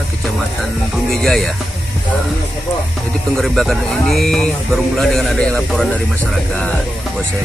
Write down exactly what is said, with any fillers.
Kecamatan Rumijaya. Jadi penggerebekan ini bermula dengan adanya laporan dari masyarakat bahwa